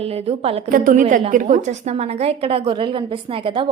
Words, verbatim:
లేదు పలక తుని దగ్గరికి వచ్చేస్తున్నాం అనగా ఇక్కడ గొర్రెలు కనిపిస్తున్నాయి కదా